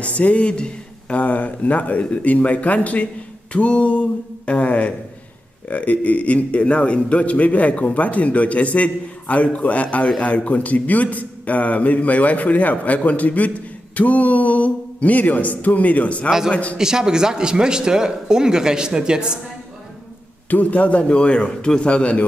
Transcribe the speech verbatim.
I said uh, now in my country, two, uh, in, now in Dutch, maybe I convert in Dutch. I said I'll, I'll, I'll contribute, uh, maybe my wife will help. I contribute two millions, two millions. How also, much? Ich habe gesagt, ich möchte umgerechnet jetzt two thousand euro, two thousand euro.